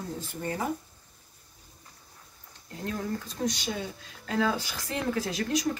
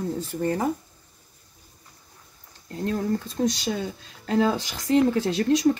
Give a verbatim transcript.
زوينه يعني، ولا ما كتكونش، انا شخصيا ما كتعجبنيش ما